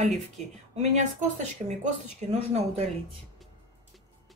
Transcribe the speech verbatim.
оливки. У меня с косточками, косточки нужно удалить.